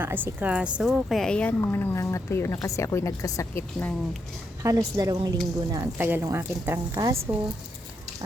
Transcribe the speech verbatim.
asikaso. Kaya ayan, mga nangangatuyo na kasi ako'y nagkasakit ng halos dalawang linggo na. Ang tagal ng aking trangkaso.